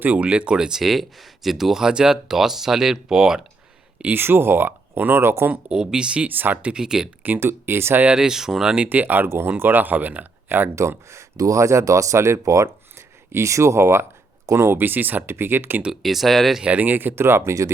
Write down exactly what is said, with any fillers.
উল্লেখ করেছে যে দু হাজার দশ সালের পর ইস্যু হওয়া কোনো রকম ওবিসি সার্টিফিকেট কিন্তু এসআইআরের শুনানিতে আর গ্রহণ করা হবে না। একদম দু হাজার দশ সালের পর ইস্যু হওয়া কোনো ওবিসি সার্টিফিকেট কিন্তু এসআইআরের হিয়ারিংয়ের ক্ষেত্রেও আপনি যদি